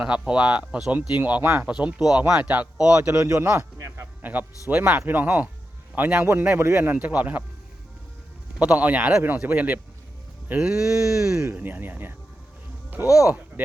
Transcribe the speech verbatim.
นะครับเพราะว่าผสมจริงออกมาผสมตัวออกมาจากอเจริญยนต์เนาะนะครับสวยมากพี่น้องเขาเอายางวนในบริเวณนั้นจักรอบนะครับก็ต้องเอาหยาเด้อพี่น้องสิบ่เห็นเล็บเออเนี่ยเนี่ยเนี่ยโอ้